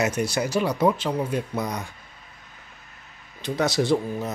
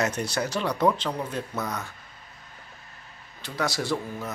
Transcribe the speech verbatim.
thì sẽ rất là tốt trong cái việc mà chúng ta sử dụng